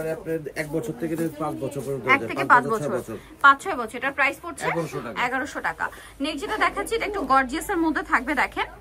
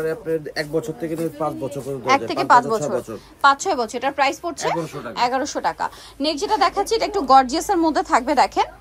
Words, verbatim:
এক বছর থেকে পাঁচ বছর পর্যন্ত এক থেকে পাঁচ বছর পাঁচ ছয় বছর। এটার প্রাইস পড়ছে এগারোশো টাকা। নেক্সট যেটা দেখাচ্ছি এটা একটু গর্জিয়াসের মধ্যে থাকবে, দেখেন